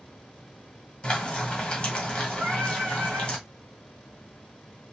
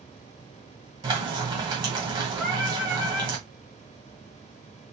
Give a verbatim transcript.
(no speech)